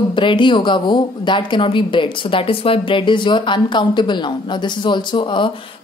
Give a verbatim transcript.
Bread ही होगा वो, that can not be bread, so that is why bread is your uncountable noun. Now this is also a